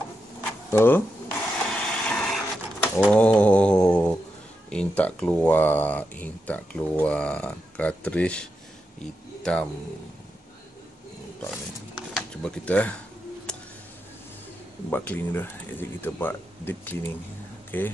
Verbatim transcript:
Oh. Oh. In tak keluar. In tak keluar. Cartridge hitam. Tak ni. Cuba kita buat cleaning dah. Jadi kita buat deep cleaning. Okay.